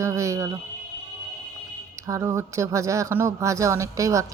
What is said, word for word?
হয়ে গেল। আরও হচ্ছে ভাজা, এখনও ভাজা অনেকটাই বাকি।